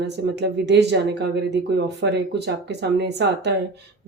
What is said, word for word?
से मतलब विदेश जाने का अगर यदि कोई ऑफर है, कुछ आपके सामने ऐसा आता है